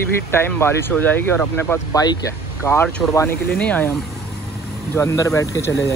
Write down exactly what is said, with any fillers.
भी टाइम बारिश हो जाएगी और अपने पास बाइक है, कार छुड़वाने के लिए नहीं आए हम जो अंदर बैठ के चले जाए।